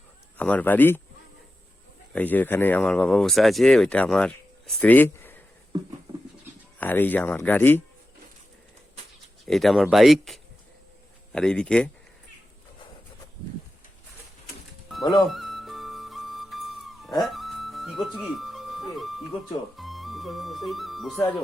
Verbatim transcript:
আমার বাড়ি। এই যে এখানে আমার বাবা বসে আছে, ওইটা আমার স্ত্রী, আর এই যে আমার গাড়ি, এটা আমার বাইক, আর এইদিকে বলো হ্যাঁ কি করছো? কি কি করছো? বসে আছো?